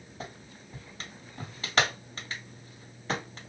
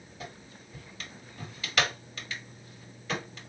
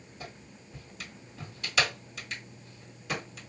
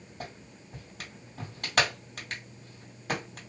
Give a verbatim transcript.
(no speech)